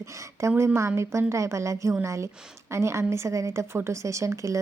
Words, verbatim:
त्यामुळे मामी पण रायबाला घेऊन आली आणि आम्ही सगळ्यांनी तर फोटो सेशन केलं.